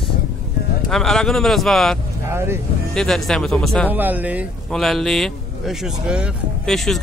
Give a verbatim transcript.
Əlaqə nömrəniz var? Bəli. Dedə zəhmət olmasa. nol əlli. nol əlli. beş yüz qırx. beş yüz